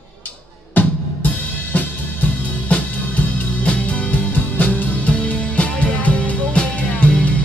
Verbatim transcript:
(no speech)